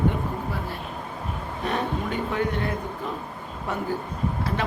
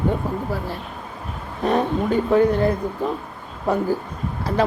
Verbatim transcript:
பங்கு பாருங்கள், முடி பகுதியில் இருக்கும் பங்கு அந்த